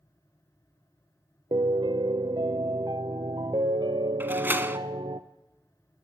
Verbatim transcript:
(no speech)